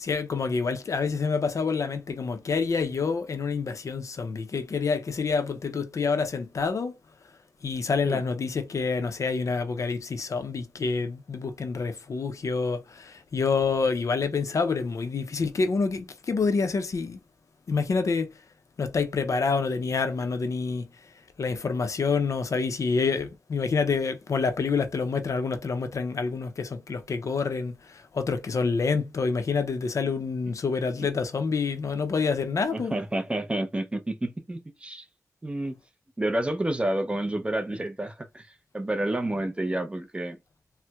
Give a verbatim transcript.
Sí, como que igual a veces se me ha pasado por la mente como, ¿qué haría yo en una invasión zombie? ¿Qué, qué haría- qué sería, ponte tú, estoy ahora sentado y salen las noticias que, no sé, hay una apocalipsis zombies, que busquen refugio. Yo igual he pensado, pero es muy difícil. ¿Qué, uno, qué, qué- qué podría hacer si, imagínate, no estáis preparados, no tenéis armas, no tenéis la información, no sabéis si, eh, imagínate, como en las películas te los muestran, algunos te los muestran, algunos que son los que corren, otros que son lentos. Imagínate, te sale un superatleta zombie, no, no podía hacer nada, pues. Mm, De brazo cruzado con el superatleta, esperar la muerte ya, porque